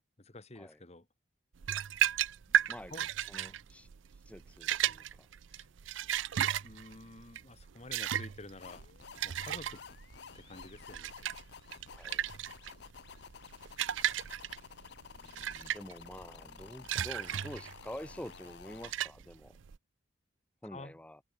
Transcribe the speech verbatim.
難しいですけど、はい、まあこの施設というか、うーん、まあ、そこまでがついてるならもう家族って感じですよね。でもまあどうどうどうですか、かわいそうと思いますか。でも本来は